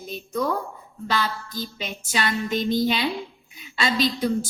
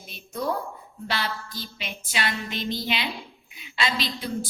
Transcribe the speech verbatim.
पहले तो बाप की पहचान देनी है। अभी तुम